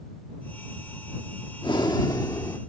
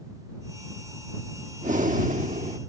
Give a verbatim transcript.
(no speech)